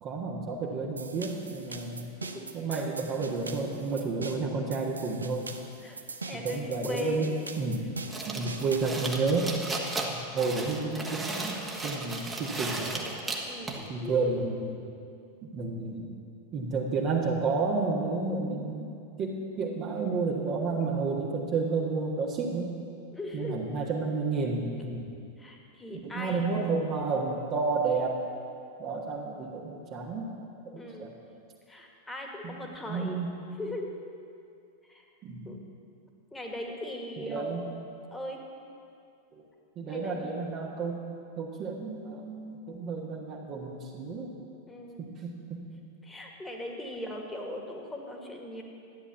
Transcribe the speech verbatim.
Có khoảng sáu bảy đứa thì nó biết, nhưng mà cũng may thì có sáu bảy đứa thôi, nhưng mà chủ yếu là với thằng con trai đi cùng thôi. Em ở quê. Ừ. Quê thật mình nhớ. Hồi đấy thì cũng cũng cũng thì vừa mình bình thường tiền ăn chẳng có, tiết kiệm mãi mua được đó mà mà hồi thì còn chơi lâu mua đó xịn ấy. Mua hẳn hai trăm năm mươi nghìn. Thì ai ai mua bông hoa hồng to đẹp đó, xong thì cũng màu trắng. ừ. ai cũng có một thời. Ngày đấy thì Thì ờ, đấy, ơi thì ngày đấy là đấy đấy là câu câu chuyện ờ, cũng hơi hơi ngại ngùng một xíu. ừ. Ngày đấy thì ờ, kiểu tụi không nói chuyện nhiều,